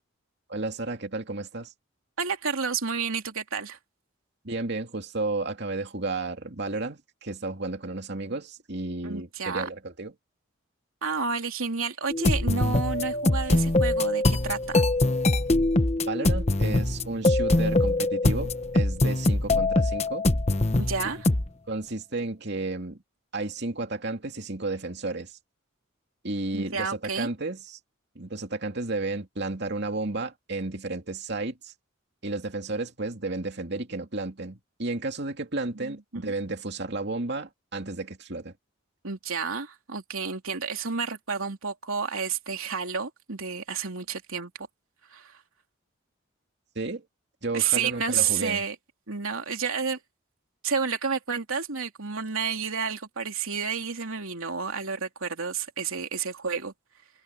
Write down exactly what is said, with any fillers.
Hola Sara, ¿qué tal? ¿Cómo estás? Hola Carlos, muy bien, ¿y tú qué tal? Bien, bien, justo acabé de jugar Valorant, que estaba jugando con unos amigos Mm, y quería Ya. hablar contigo. Ah, vale, genial. Oye, no, no he jugado ese juego, ¿de qué trata? Valorant es un shooter competitivo, es de cinco contra cinco. ¿Ya? Consiste en que mm, hay cinco atacantes y cinco defensores. Y los Ya, ok. atacantes, los atacantes deben plantar una bomba en diferentes sites y los defensores pues deben defender y que no planten. Y en caso de que planten, Mm, deben defusar la bomba antes de que explote. Ya, ok, entiendo. Eso me recuerda un poco a este Halo de hace mucho tiempo. ¿Sí? Yo Halo Sí, no nunca lo jugué. sé, no, ya, eh, según lo que me cuentas, me doy como una idea algo parecida y se me vino a los recuerdos ese, ese juego.